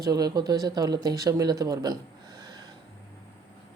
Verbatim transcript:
যোগে কত হয়েছে তাহলে তো হিসাব মিলাতে পারবেন।